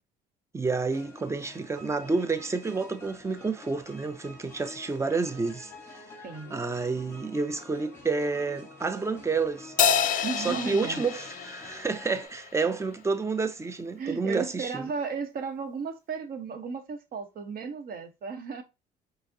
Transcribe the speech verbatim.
E aí, quando a gente fica na dúvida, a gente sempre volta para um filme conforto, né? Um filme que a gente já assistiu várias vezes. Sim. Aí eu escolhi é, As Branquelas. Só que o último... é um filme que todo mundo assiste, né? Todo mundo eu assiste. Esperava, eu esperava algumas perguntas, algumas respostas, menos essa.